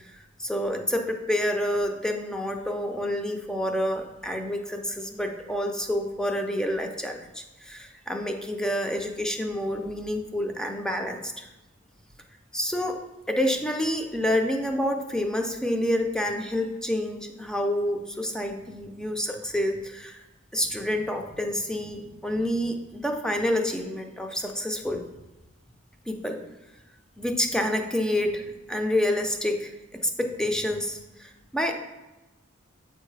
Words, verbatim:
So it's a prepare uh, them not o- only for uh, academic success but also for a real life challenge and making uh, education more meaningful and balanced. So, additionally, learning about famous failure can help change how society views success. Students often see only the final achievement of successful people, which can create unrealistic expectations. By